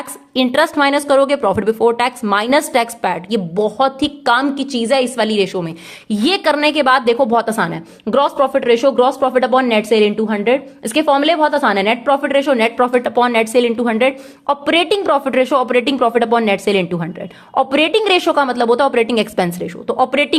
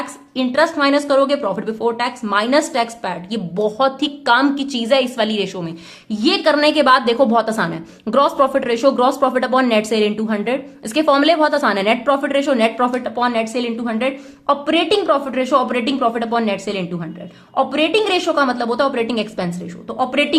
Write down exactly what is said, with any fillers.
Interest minus करोगे profit before tax minus tax PAT, ये बहुत ही काम की चीज है इस वाली रेशो में। ये करने के बाद देखो बहुत आसान है, gross profit ratio gross profit upon net cell into hundred, इसके फॉर्मूले बहुत आसान है, net profit ratio net profit upon net cell into hundred, operating profit ratio operating profit upon net cell into hundred. Operating ratio का मतलब होता है operating expense ratio, तो ऑपरेटिंग